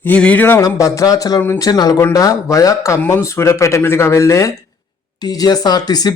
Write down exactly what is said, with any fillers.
ఈ వీడియోలో మనం భద్రాచలం నుంచి నల్గొండ వయా ఖమ్మం సూర్యాపేట మీదుగా వెళ్ళే టీజీఎస్ఆర్టీసీ